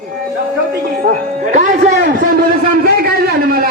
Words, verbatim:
काय साहेब समजलं समजाय काय झालं मला